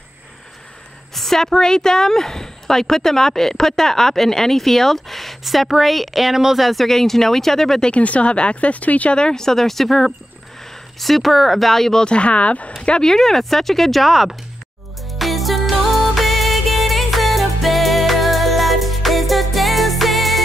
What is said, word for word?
Separate them, like put them up, put that up in any field. Separate animals as they're getting to know each other, but they can still have access to each other. So they're super, super valuable to have. Gabby, you're doing such a good job.